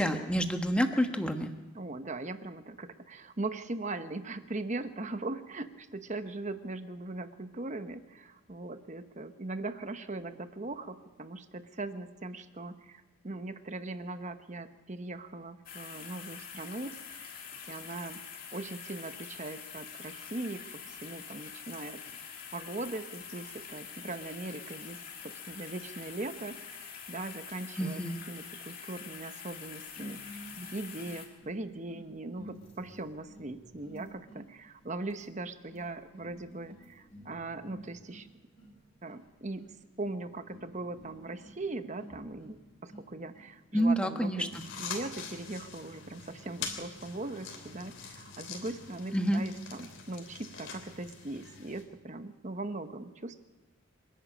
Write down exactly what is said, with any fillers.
между двумя культурами. О да, я прям это как-то максимальный пример того, что человек живет между двумя культурами. Вот, и это иногда хорошо, иногда плохо, потому что это связано с тем, что ну, некоторое время назад я переехала в новую страну, и она очень сильно отличается от России по всему, там, начиная от погоды, то здесь это Центральная Америка, здесь, собственно, вечное лето, да, заканчивая какими-то культурными особенностями в еде, в поведении, ну вот по всем на свете. И я как-то ловлю себя, что я вроде бы, а, ну то есть еще, да, и помню, как это было там в России, да, там, и поскольку я Ну жила да, там много конечно. лет и переехала уже прям совсем в взрослом возрасте, да, а с другой стороны Мгм. пытаюсь там научиться, а как это здесь. И это прям, ну, во многом чувствую.